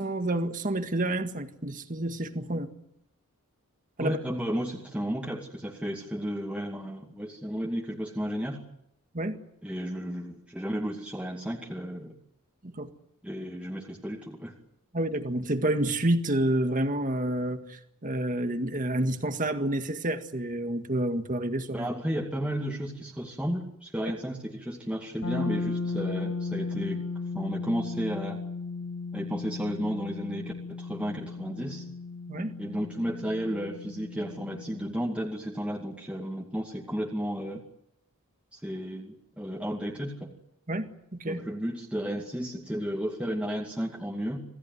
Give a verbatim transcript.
sans, sans maîtriser Ariane cinq, si, si je comprends bien. À Ouais, la- ah bah, moi c'est totalement mon cas parce que ça fait, ça fait deux, ouais, un- ouais, c'est un an et demi que je bosse comme ingénieur Ouais, et je n'ai jamais bossé sur Ariane cinq euh, d'accord. et je maîtrise pas du tout. Ah oui, d'accord. Donc, c'est pas une suite euh, vraiment euh, euh, indispensable ou nécessaire. C'est, on peut, on peut arriver sur Ben Ariane. après, il y a pas mal de choses qui se ressemblent parce que Ariane cinq c'était quelque chose qui marchait bien, mais juste ça, ça a été, enfin, on a commencé à, à y penser sérieusement dans les années quatre-vingts quatre-vingt-dix. Ouais, Et donc tout le matériel euh, physique et informatique dedans date de ces temps-là. Donc euh, maintenant c'est complètement euh, c'est euh, outdated quoi. ouais, ok. Donc le but de Ariane six c'était de refaire une Ariane cinq en mieux